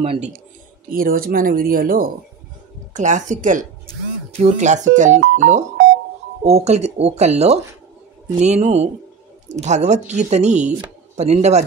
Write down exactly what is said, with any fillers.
మండి ఈరోజు మన వీడియోలో క్లాసికల్ ప్యూర్ క్లాసికల్లో ఓకల్ ఓకల్లో నేను భగవద్గీతని పన్నెండవ